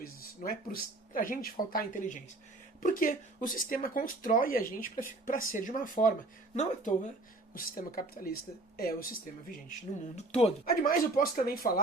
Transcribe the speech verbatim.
Não é pra gente faltar inteligência. Porque o sistema constrói a gente para ser de uma forma. Não à toa, o sistema capitalista é o sistema vigente no mundo todo. Ademais, eu posso também falar